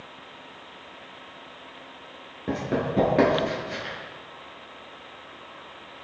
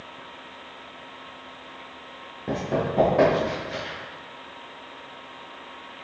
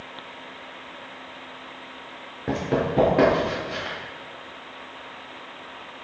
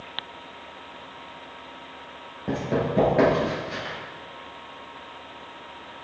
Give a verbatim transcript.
(no speech)